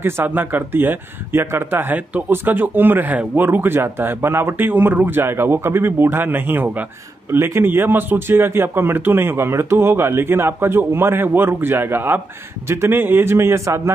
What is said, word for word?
की साधना करती है या करता है तो उसका जो उम्र है वो रुक जाता है, बनावटी उम्र रुक जाएगा, वो कभी भी बूढ़ा नहीं होगा। लेकिन यह मत सोचिएगा कि आपका मृत्यु नहीं होगा, मृत्यु होगा लेकिन आपका जो उम्र है वो रुक जाएगा। आप जितने एज में ये साधना